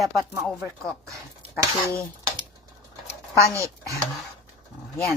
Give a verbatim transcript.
Dapat ma-overcook kasi pangit. Yan.